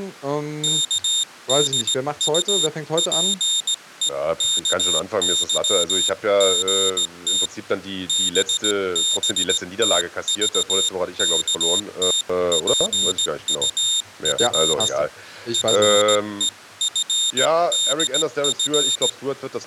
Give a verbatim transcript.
Ähm, weiß ich nicht. Wer macht's heute? Wer fängt heute an? Ja, ich kann schon anfangen, mir ist das Latte. Also ich habe ja äh, im Prinzip dann die, die letzte, trotzdem die letzte Niederlage kassiert. Das vorletzte Woche hatte ich ja, glaube ich, verloren. Äh, oder? Weiß ich gar nicht genau. Mehr. Ja, also egal. Du. Ich weiß ähm, nicht. Ja, Eric Anders, Darren Stewart. Ich glaube, Stewart wird das